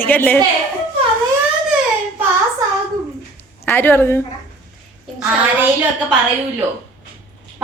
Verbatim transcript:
ആര് പറഞ്ഞു? ആരേലും ഒക്കെ പറയൂലോ.